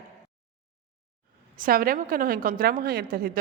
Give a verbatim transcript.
Sabremos que nos encontramos en el territorio